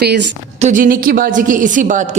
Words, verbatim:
Page. तो जीने की बाजी की इसी बात